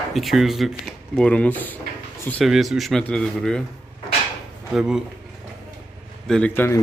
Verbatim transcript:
iki yüzlük borumuz. Su seviyesi üç metrede duruyor. Ve bu delikten